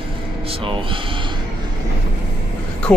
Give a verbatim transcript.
So